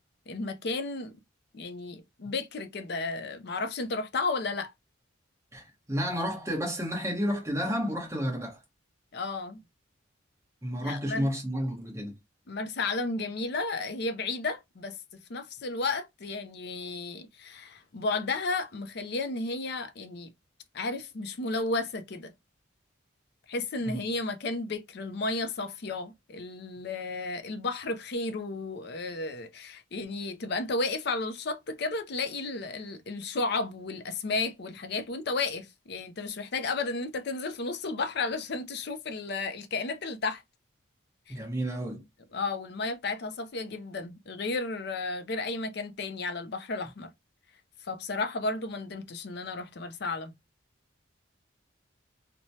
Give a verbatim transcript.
المكان يعني بكر كده. معرفش انت رحتها ولا لا. لا انا رحت بس الناحيه دي، رحت دهب ورحت الغردقه. اه. ما لا رحتش مر... مرسى مطروح قبل كده. مرسى علم جميلة. هي بعيدة بس في نفس الوقت يعني بعدها مخليها ان هي يعني عارف مش ملوثة كده. تحس ان مم. هي مكان بكر، المية صافية، ال- البحر بخيره. آه، يعني تبقى انت واقف على الشط كده تلاقي ال- ال- الشعب والاسماك والحاجات وانت واقف، يعني انت مش محتاج ابدا ان انت تنزل في نص البحر علشان تشوف ال- الكائنات اللي تحت. جميل قوي. اه، والمية بتاعتها صافية جدا غير آه، غير اي مكان تاني على البحر الاحمر. فبصراحة برضو ما ندمتش ان انا رحت مرسى علم.